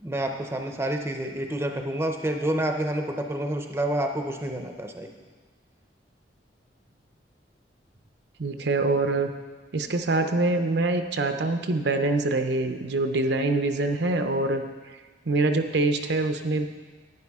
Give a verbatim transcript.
मैं आपके सामने सारी चीज़ें ए टू जेड रखूँगा, उसके जो मैं आपके सामने पुटअप करूँगा, उसके अलावा आपको कुछ नहीं देना पैसा ही। ठीक है, और इसके साथ में मैं एक चाहता हूँ कि बैलेंस रहे, जो डिज़ाइन विज़न है और मेरा जो टेस्ट है उसमें